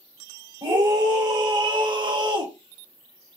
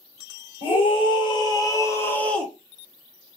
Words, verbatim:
(no speech)